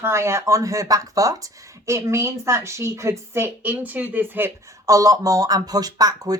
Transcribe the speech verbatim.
higher on her back foot, it means that she could sit into this hip a lot more and push backwards